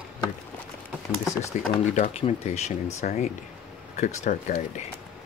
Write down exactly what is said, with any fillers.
And this is the only documentation inside. Quick start guide.